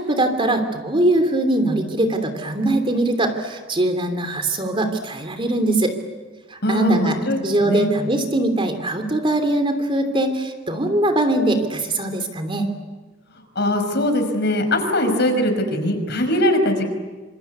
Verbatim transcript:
プだったらどういうふうに乗り切るかと考えてみると、柔軟な発想が鍛えられるんです。うあなたん、面が白いで日常ですね。試してみたいアウトドア流の工夫って、どんな場面で活かせそうですかね？ああ、そうですね。朝急いでる時に限られた時